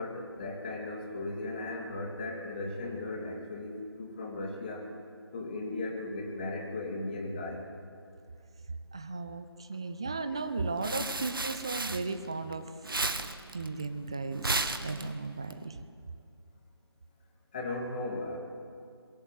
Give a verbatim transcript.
heard that kind of stories. Even I have heard that a Russian girl actually flew from Russia to India to get married to an Indian guy. Okay, yeah, now a lot of people are very fond of Indian guys. I don't know why. I don't know. Uh,